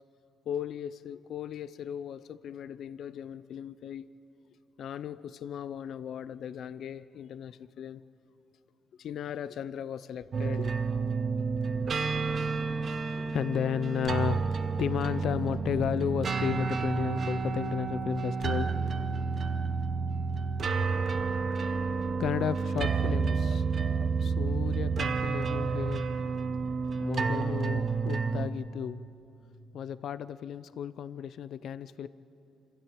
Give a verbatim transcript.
Kolliaseau also premiered at the Indo-German Film Festival, Nanu Kusuma won an award at the Cannes International Film. Chinara Chandra was selected, and then uh, Timantha Mottegalu was screened at the twenty-ninth Kolkata International Film Festival. Kannada short films Suryakanthile Modalu Uttagidu was a part of the film school competition at the Cannes Film